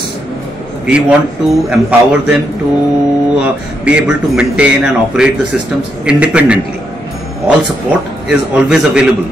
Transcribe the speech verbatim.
We want to empower them to uh, be able to maintain and operate the systems independently. All support is always available.